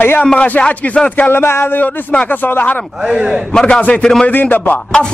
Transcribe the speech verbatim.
ayaa maqashay xajkii sanadkan lama aadayo dhismaha ka socda xaramka markaasay tirmaydin dhaba